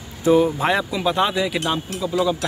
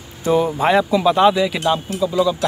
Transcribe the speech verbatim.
तो भाई आपको हम बता दें कि नामकुम का ब्लॉग हम